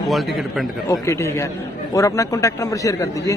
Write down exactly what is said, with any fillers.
Quality के depend करता है। ओके ठीक है, और अपना कॉन्टैक्ट नंबर शेयर कर दीजिए।